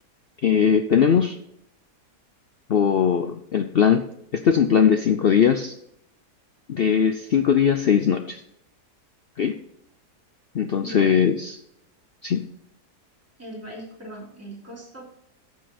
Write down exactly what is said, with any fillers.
Eh, tenemos por el plan, este es un plan de cinco días, de cinco días, seis noches, ¿ok? Entonces, sí, El, el- perdón, el costo